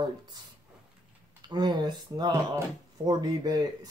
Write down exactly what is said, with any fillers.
And it's not a four D base.